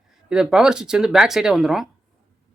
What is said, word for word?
இது பவர் சுவிட்ச் வந்து பேக் சைடே வந்துடும்.